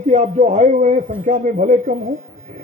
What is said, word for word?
कि आप जो आए हुए हैं संख्या में भले कम हो,